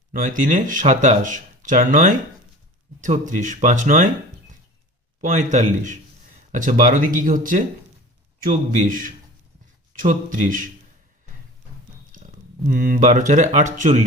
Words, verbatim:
নয় তিনে সাতাশ, চার নয় ছত্রিশ, পাঁচ নয় পঁয়তাল্লিশ। আচ্ছা বারো দিয়ে কী হচ্ছে? চব্বিশ, ছত্রিশ, বারো চারে আটচল্লিশ।